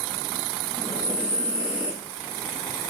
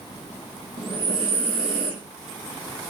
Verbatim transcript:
(no speech)